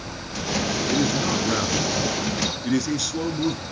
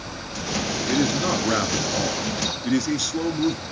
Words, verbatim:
It is not rapid. It is a slow movement.